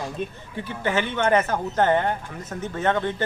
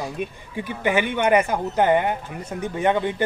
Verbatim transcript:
क्योंकि पहली बार ऐसा होता है, हमने संदीप भैया का भी